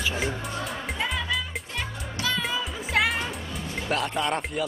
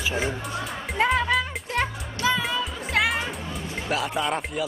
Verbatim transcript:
لا تعرف يلا